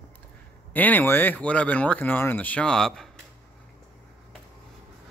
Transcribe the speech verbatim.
Anyway, what I've been working on in the shop